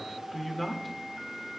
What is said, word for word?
Do you not?